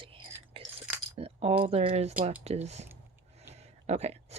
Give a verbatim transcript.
see, because all there is left is, okay.